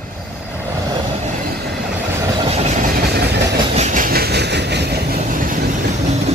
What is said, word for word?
(no speech)